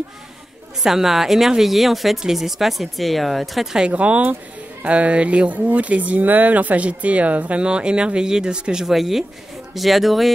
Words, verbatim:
Ça m'a émerveillée en fait, les espaces étaient euh, très très grands, euh, les routes, les immeubles, enfin j'étais euh, vraiment émerveillée de ce que je voyais. J'ai adoré